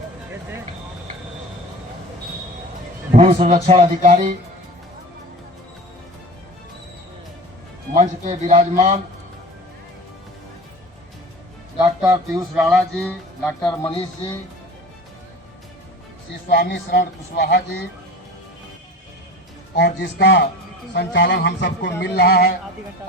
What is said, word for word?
भू संरक्षण अधिकारी मंच पे विराजमान डॉक्टर पीयूष राणा जी, डॉक्टर मनीष जी, श्री स्वामी शरण कुशवाहा जी, और जिसका संचालन हम सबको मिल रहा है